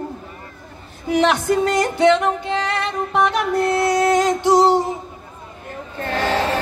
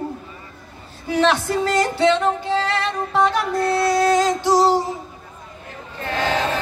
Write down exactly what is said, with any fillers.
Nascimento, eu não quero pagamento.